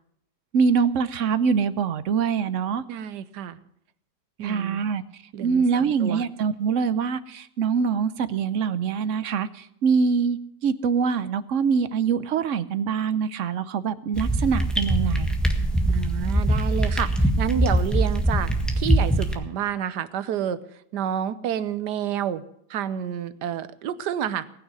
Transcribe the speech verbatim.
มีน้องปลาคาร์ปอยู่ในบ่อด้วยอะเนาะ ใช่ค่ะ อืค่ะ ม เหลืออืม แลอยู่ ้สาม ตวอย่างเงัี้ยอยากจะรู้เลยว่า น้อง ๆ สัตว์เลี้ยงเหล่าเนี้ยนะคะ มีกี่ตัว แล้วก็มีอายุเท่าไรกันบ้างนะคะ แล้วเขาแบบลักษณะเป็นยังไง? อา ได้เลยค่ะ งั้นเดี๋ยวเรียงจากที่ใหญ่สุดของบ้านน่ะค่ะ ก็คือน้องเป็นแมวพันธุ์ เอ่อ ลูกครึ่งอะค่ะ